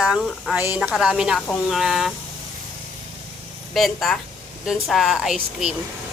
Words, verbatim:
lang ay nakarami na akong uh, benta dun sa ice cream.